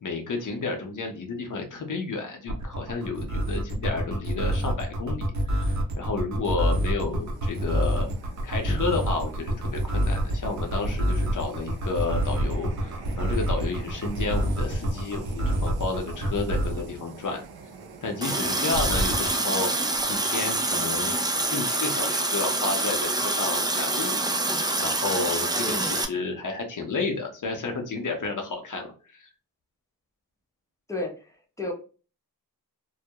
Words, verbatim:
每个景点儿中间离的地方也特别远，就好像有有的景点儿都离了上百公里。然后如果没有这个开车的话，我觉得是特别困难的。像我们当时就是找了一个导游，然后这个导游也是身兼我们的司机，我们就正好包了个车在各个地方转。但即使是这样呢，有的时候一天可能六七个小时都要花在这车上来回，然后这个其实还还挺累的。虽然虽然说景点非常的好看嘛。对对，